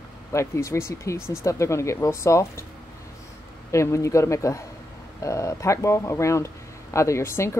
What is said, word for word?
like these Reese's Pieces and stuff, they're going to get real soft. And when you go to make a, a pack ball around either your sink